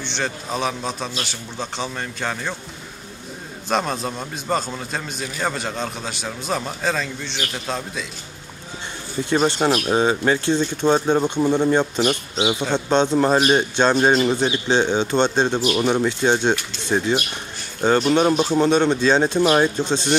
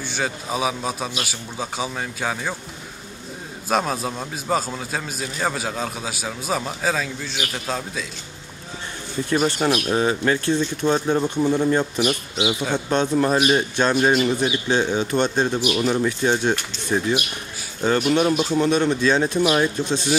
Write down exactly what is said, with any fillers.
Ücret alan vatandaşın burada kalma imkanı yok. Zaman zaman biz bakımını, temizliğini yapacak arkadaşlarımız ama herhangi bir ücrete tabi değil. Peki başkanım, e, merkezdeki tuvaletlere bakım onarım yaptınız. E, fakat evet. bazı mahalle camilerinin özellikle e, tuvaletleri de bu onarıma ihtiyacı hissediyor. E, bunların bakım onarımı Diyanet'e mi ait yoksa sizin